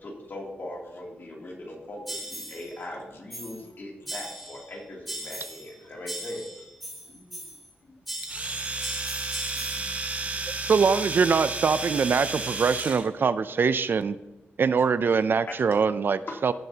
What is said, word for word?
so, so far from the original focus. The A I reels it back or anchors it back in. That makes sense. So long as you're not stopping the natural progression of a conversation in order to enact your own like self